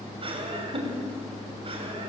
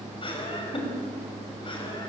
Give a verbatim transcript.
(no speech)